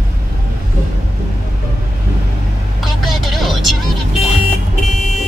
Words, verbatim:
고가도로 진입입니다.